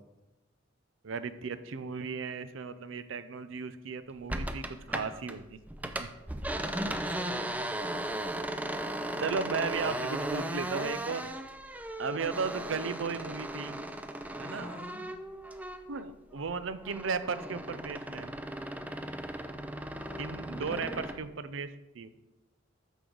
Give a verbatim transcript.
अगर इतनी अच्छी मूवी है इसमें मतलब ये टेक्नोलॉजी यूज की है तो मूवी भी कुछ खास ही होगी। चलो मैं भी आपको पूछ लेता हूँ एक बार। अभी होता तो गली बॉय मूवी थी है ना, वो मतलब किन रैपर्स के ऊपर बेस्ड है? किन दो रैपर्स के ऊपर बेस्ड थी?